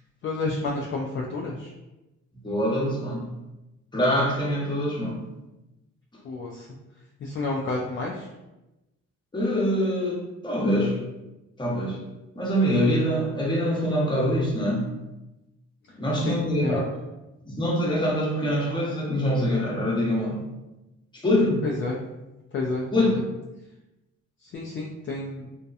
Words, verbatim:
Todas as semanas come farturas? Toda semana. Praticamente toda semana. Poça. Isso não é um bocado demais? Eh, talvez, talvez. Mas amigo, a vida, a vida no fundo é um bocado isto, não é? Nós se não Sim, nos é. agarrarmos, se não nos agarrarmos às pequenas coisas, é que nos vamos agarrar. Ora, diga-me lá. Explica-me. Pois é, pois é, pois Explica-me. é. Sim, sim, tem.